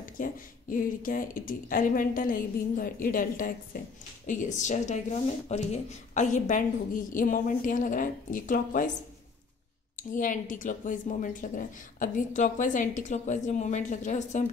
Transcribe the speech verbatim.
किया, ये क्या है, एलिमेंटल है, ये बीइंग, ये डेल्टा एक्स है, ये स्ट्रेस डायग्राम है, और ये ये बेंड होगी, ये मोमेंट यहाँ लग रहा है, ये क्लॉकवाइज, ये एंटी क्लॉकवाइज मोमेंट लग रहा है। अब ये क्लॉकवाइज एंटी क्लॉकवाइज जो मोमेंट लग रहा है उससे हम